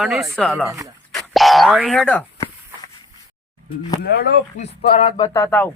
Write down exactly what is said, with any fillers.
અને સાલા હેડો લડો પુષ્પરાજ બતાતા હું